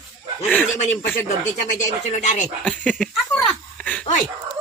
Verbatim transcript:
Hindi man yung pasugod, di sa may dahil masulod ari. Ako ra! Oy!